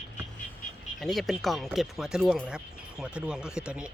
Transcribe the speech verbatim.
อันนี้จะเป็นกล่องเก็บหัวทะลวงนะครับหัวทะลวงก็คือตัวนี้